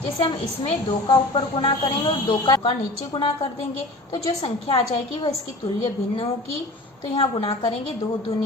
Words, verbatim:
जैसे हम इसमें दो का ऊपर गुणा करेंगे और दो का, का नीचे गुणा कर देंगे तो जो संख्या आ जाएगी वह इसकी तुल्य भिन्न होगी। तो यहाँ गुणा करेंगे दो दूनी